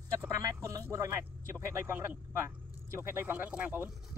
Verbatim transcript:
จับสปาร์แมทคนนึงบนรอยแมทจีบประเภทใดปลองรังป่ะจีบประเภทใดปลองรังของแมงปอน